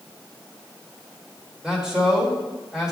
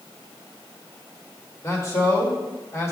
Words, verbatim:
Not so, as